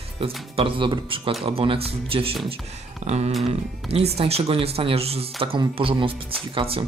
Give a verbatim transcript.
To jest bardzo dobry przykład, albo Nexus dziesięć. Um, nic tańszego nie staniesz z taką porządną specyfikacją.